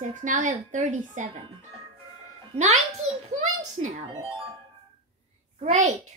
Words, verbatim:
thirty-six. Now we have thirty-seven. nineteen points now. Great.